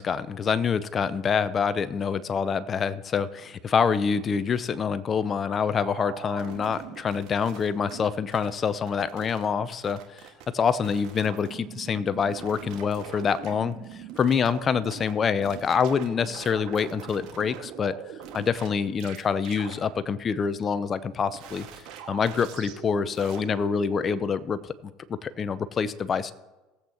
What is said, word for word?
gotten 'cause I knew it's gotten bad, but I didn't know it's all that bad. So, if I were you, dude, you're sitting on a gold mine, I would have a hard time not trying to downgrade myself and trying to sell some of that RAM off, so that's awesome that you've been able to keep the same device working well for that long. For me, I'm kind of the same way, like, I wouldn't necessarily wait until it breaks, but I definitely, you know, try to use up a computer as long as I can possibly. Um, I grew up pretty poor, so we never really were able to repl rep rep you know, replace device